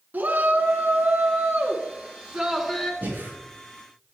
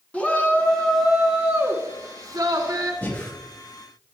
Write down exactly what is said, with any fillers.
(no speech)